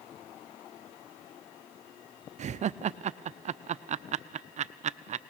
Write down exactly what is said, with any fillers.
(no speech)